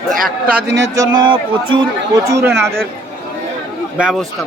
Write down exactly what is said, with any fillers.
একটা দিনের জন্য প্রচুর প্রচুর এনাদের ব্যবস্থা।